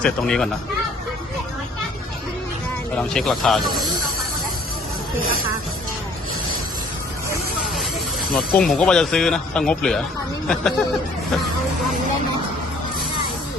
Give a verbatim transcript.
เสร็จตรงนี้ก่อนนะกำลังเช็คราคาอยู่หนวดกุ้งผมก็ว่าจะซื้อนะถ้างบเหลือ